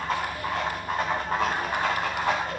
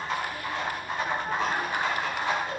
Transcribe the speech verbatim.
(no speech)